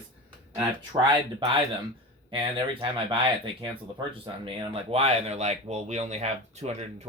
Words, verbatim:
and I've tried to buy them, and every time I buy it, they cancel the purchase on me, and I'm like, why? And they're like, well, we only have two hundred twenty